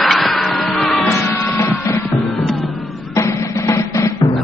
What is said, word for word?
(no speech)